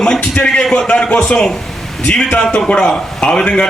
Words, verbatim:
మంచి జరిగే దానికోసం జీవితాంతం కూడా ఆ విధంగా